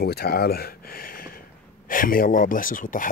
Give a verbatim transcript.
wa ta'ala. May Allah bless us with the